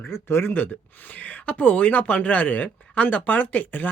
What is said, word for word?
தெரிந்தது. அப்போது என்ன பண்ணுறாரு, அந்த பழத்தை